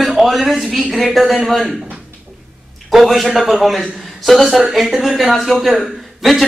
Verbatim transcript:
will always be greater than one. Coefficient of performance. So the sir interviewer can ask you, okay, which